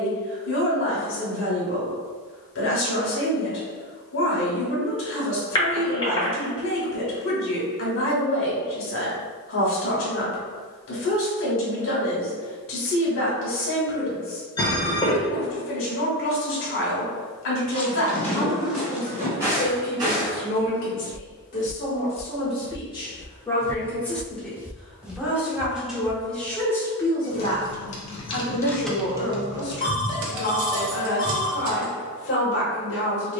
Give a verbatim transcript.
Your life is invaluable, but as for us in it, why, you would not have us throw you alive to the plague pit, would you? And by the way, she said, half starting up, the first thing to be done is to see about the same Prudence. You have to finish Lord Gloucester's trial, and to take that Sir Norman Kingsley. This somewhat solemn speech, rather inconsistently, bursting out into one of these shrillest peals of laughter, and the miserable Earl of Gloucester, last day unearthly cry, fell back in the arms of